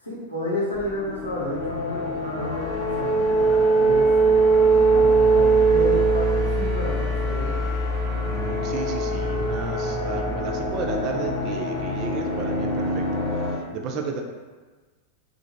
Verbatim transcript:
Sí, podría salir antes ahora, de hecho puedo buscar ahora. Sí, sí, sí, unas, a las cinco de la tarde que, que llegues para mí es perfecto. De paso que te-